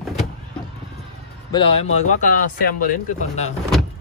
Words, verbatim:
Bây giờ em mời các bác xem vào đến cái phần